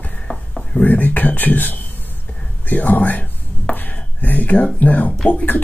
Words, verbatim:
really catches the eye. There you go. Now, what we could